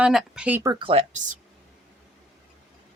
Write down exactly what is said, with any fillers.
paper clips.